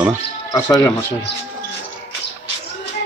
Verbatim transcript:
ना? Asaga, asaga.